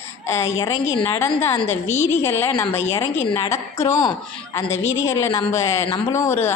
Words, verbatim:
இறங்கி நடந்த அந்த வீதிகளில் நம்ம இறங்கி நடக்கிறோம், அந்த வீதிகளில் நம்ம நம்மளும் ஒரு